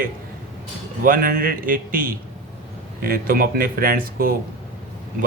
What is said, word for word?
one hundred eighty तुम अपने friends को